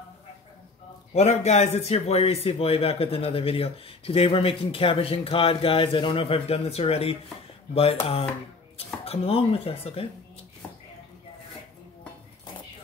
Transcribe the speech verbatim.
What up, guys? It's your boy Racy Boy back with another video. Today we're making cabbage and cod, guys. I don't know if I've done this already, but um, come along with us, okay?